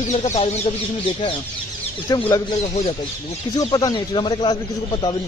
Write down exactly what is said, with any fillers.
Colour का ताजमहल कभी किसी ने देखा है? उस टाइम गुलाबी कलर का हो जाता है, वो किसी को पता नहीं है। हमारे क्लास में किसी को पता भी नहीं।